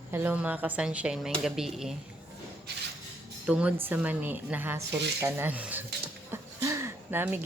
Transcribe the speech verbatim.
Hello mga ka-sunshine, may gabi eh. Tungod sa mani, nahasultanan. Nami